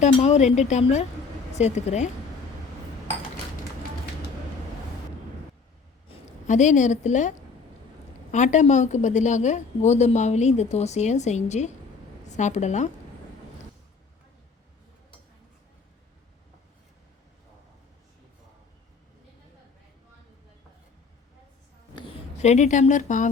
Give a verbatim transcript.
முட்டை மாவு ரெண்டு டம்ளர் சேர்த்துக்கிறேன். அதே நேரத்தில் ஆட்டா மாவுக்கு பதிலாக கோதுமை மாவுலேயும் இந்த தோசையை செஞ்சு சாப்பிடலாம். ரெண்டு டம்ளர் மாவு